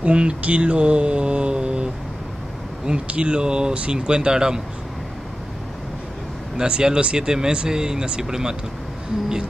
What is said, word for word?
Un kilo, un kilo cincuenta gramos. Nací a los siete meses y nací prematuro. Mm.